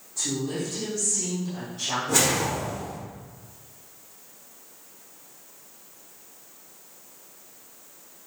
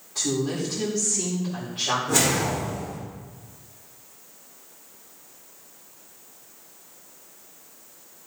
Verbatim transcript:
To lift him seemed a giant.